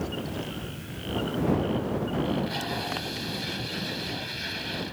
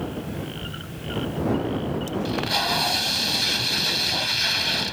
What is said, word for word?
(no speech)